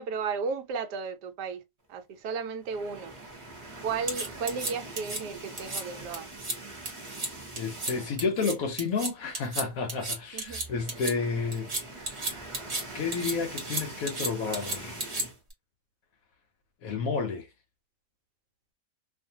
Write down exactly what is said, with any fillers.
probar un plato de tu país, así solamente uno, ¿cuál, cuál dirías que es el que tengo que probar? Este, si yo te lo cocino, este, ¿qué diría que tienes que probar? El mole.